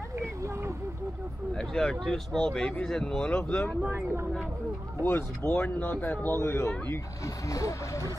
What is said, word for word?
Actually, there are two small babies, and one of them was born not that long ago. You, if you